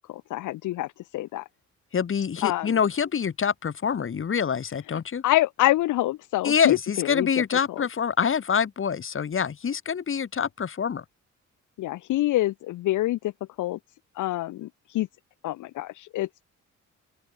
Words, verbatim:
difficult, I ha do have to say that. He'll be he you Um know, he'll be your top performer, you realize that, don't you? I I would hope so, He he's is, he's gonna very be your top difficult. performer I had five boys, so yeah, he's gonna be your top performer. Yeah, he is very difficult, um, he's oh my gosh, it's